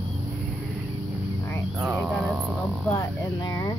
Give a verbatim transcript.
Alright, so oh. we got its little butt in there.